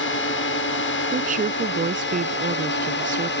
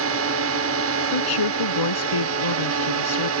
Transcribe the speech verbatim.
Two cheerful boys feed orders to the servants.